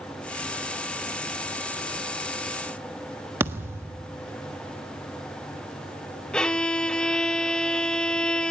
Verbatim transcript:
(no speech)